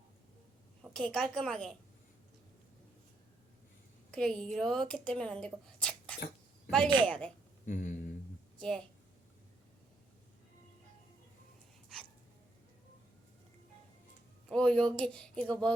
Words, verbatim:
오케이, 깔끔하게. 그래, 이렇게 뜨면 안 되고 착착 빨리 해야 돼. 음. 예. 오, 여기 이거 뭐